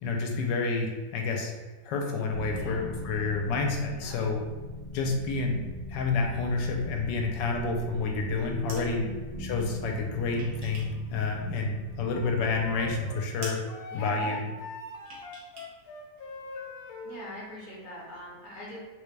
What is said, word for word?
you know, just be very, I guess, hurtful in a way for for your mindset. So just being having that ownership and being accountable for what you're doing already shows like a great thing, uh, and a little bit of admiration for sure about you.